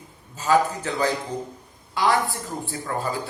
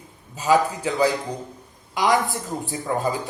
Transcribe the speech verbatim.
भारत की जलवायु को आंशिक रूप से प्रभावित